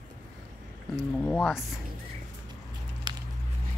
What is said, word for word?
Nossa.